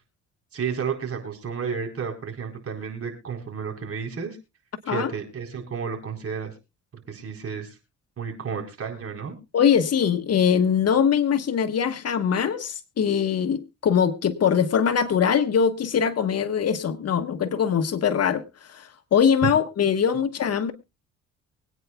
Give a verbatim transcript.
Sí, es algo que se acostumbra y ahorita, por ejemplo, también de conforme lo que me dices, Ajá. fíjate, eso cómo lo consideras, porque sí, sí es muy como extraño, ¿no? Oye, sí, eh, no me imaginaría jamás eh, como que por de forma natural yo quisiera comer eso. No, lo encuentro como súper raro. Oye, Mau, me dio mucha hambre.